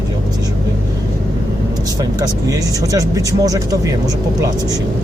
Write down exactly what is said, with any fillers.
opcji, żeby w swoim kasku jeździć, chociaż być może, kto wie, może po placu się